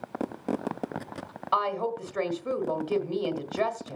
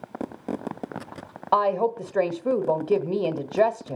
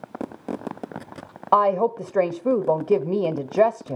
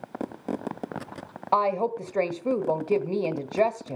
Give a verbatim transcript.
I hope the strange food won't give me indigestion.